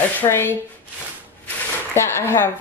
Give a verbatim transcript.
a tray that I have